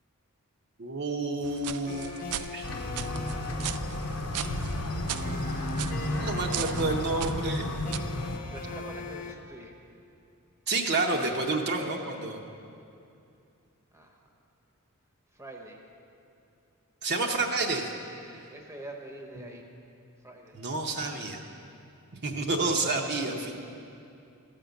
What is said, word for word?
오. No me acuerdo del nombre. De hecho, me parece que sí. Sí, claro, después de Ultron, ¿no? Cuando... Ajá. Friday. ¿Se llama Friday? F R I de ahí. Friday. No sabía. No sabía.